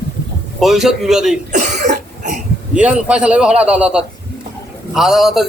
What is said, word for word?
ভবিষ্যৎ বিবাদী ইয়ান ফয়সালা হবে হঠাৎ আদালতত আদালতত